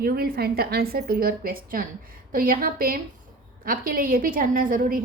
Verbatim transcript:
You will find the answer to your question. तो यहाँ पे आपके लिए ये भी जानना ज़रूरी है